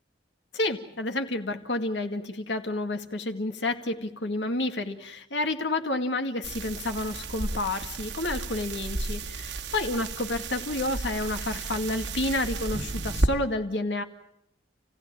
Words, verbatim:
Sì, ad esempio il barcoding ha identificato nuove specie di insetti e piccoli mammiferi e ha ritrovato animali che si pensavano scomparsi, come alcune linci. Poi una scoperta curiosa è una farfalla alpina riconosciuta solo dal D N A